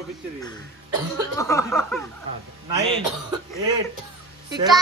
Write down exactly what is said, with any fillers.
Nine, eight, seven.